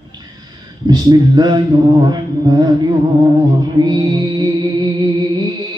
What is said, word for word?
بسم الله الرحمن الرحيم